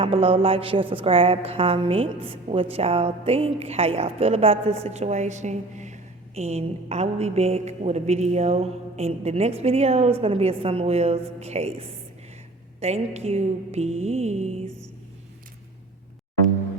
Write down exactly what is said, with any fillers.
Down below, like, share, subscribe, comment what y'all think, how y'all feel about this situation. And I will be back with a video. And the next video is going to be a Summer Wells case. Thank you. Peace.